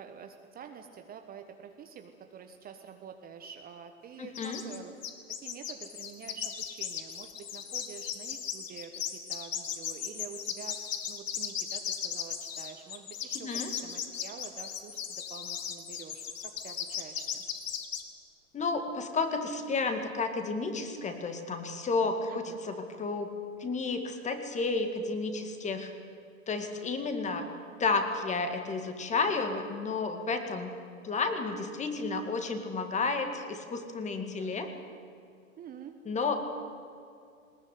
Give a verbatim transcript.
э, специальности, да, по этой профессии, вот, которой сейчас работаешь, а, ты как, Мгм. э, какие методы применяешь обучения? Может быть, находишь на Ютубе какие-то видео, или у тебя, ну вот книги, да, ты сказала, читаешь, может быть, еще какие-то Мгм. материалы, да, курсы дополнительно берешь. Вот как ты обучаешься? Ну, поскольку эта сфера, она такая академическая, то есть там все крутится вокруг книг, статей академических, то есть именно так я это изучаю, но в этом плане мне действительно очень помогает искусственный интеллект. М, Но